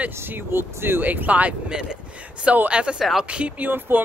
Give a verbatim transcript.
She will do a five minute. So as I said, I'll keep you informed.